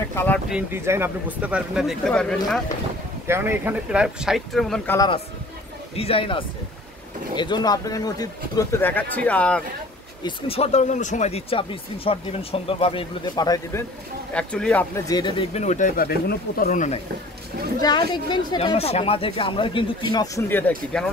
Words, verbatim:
Colour print design আপনি বুঝতে পারবেন না, দেখতে পারবেন না, কারণ এখানে প্রায় ষাটটার মতন কালার আছে, ডিজাইন আছে। এই জন্য আপনাকে আমি অতি দূরত্বে দেখাচ্ছি। আর স্ক্রিনশট দেওয়ার জন্য সময় দিচ্ছে, আপনি স্ক্রিনশট দেবেন, সুন্দরভাবে এগুলোতে পাঠিয়ে দেবেন। অ্যাকচুয়ালি আপনি যেটা দেখবেন ওইটাই পাবেন, কোনো প্রতারণা নেই। যা দেখবেন সেটা শ্যামা থেকে আমরা কিন্তু তিন অপশন দিয়ে থাকি, কেন